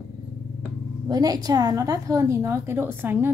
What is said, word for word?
Với lại trà nó đắt hơn thì nó cái độ sánh nó